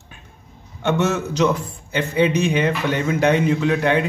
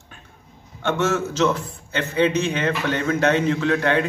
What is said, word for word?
अब जो F A D है, फ्लेविन डाई न्यूक्लियोटाइड,